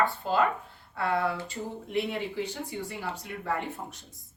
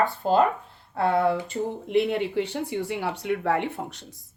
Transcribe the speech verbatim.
for uh, two linear equations using absolute value functions.